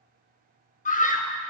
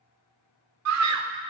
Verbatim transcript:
(no speech)